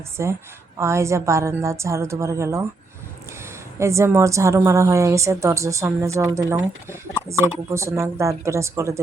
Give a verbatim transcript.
আছে। এই যে বারান্দা ঝাড়ু দুবার গেল। এই যে মোর ঝাড়ু মারা হয়ে গেছে, দরজার সামনে জল দিলাম, এই যে গোপোষণাক দাঁত ব্রাশ করে দিল।